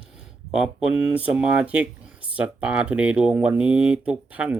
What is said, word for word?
ขอบคุณสมาชิกสตาร์ทูเดย์ดวงวันนี้ทุกท่าน